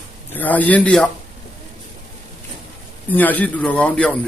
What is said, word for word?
ဒါကရင်းတယောက်ညာရှိသူတော်ကောင်းတယောက်